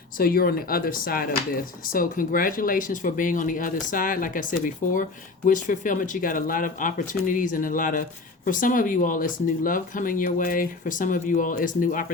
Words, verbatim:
So you're on the other side of this. So congratulations for being on the other side. Like I said before, wish fulfillment, you got a lot of opportunities and a lot of, for some of you all, it's new love coming your way. For some of you all, it's new opportunities.